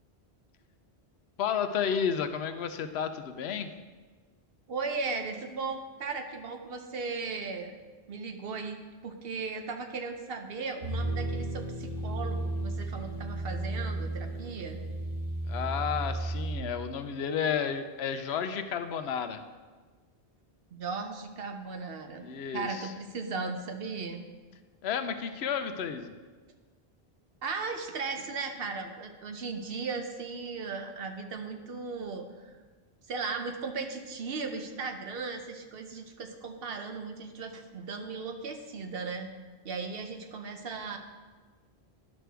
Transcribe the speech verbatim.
Fala, Thaisa, como é que você tá? Tudo bem? Oi, Éder, tudo bom? Cara, que bom que você me ligou aí, porque eu tava querendo saber o nome daquele seu psicólogo que você falou que tava fazendo terapia. Ah, sim, é, o nome dele é, é Jorge Carbonara. Jorge Carbonara. Cara, tô Isso. precisando, sabia? É, mas o que que houve, Thaisa? Ah, estresse, né, cara? Hoje em dia, assim, a a vida é muito, sei lá, muito competitiva, Instagram, essas coisas, a gente fica se comparando muito, a gente vai dando uma enlouquecida, né? E aí a gente começa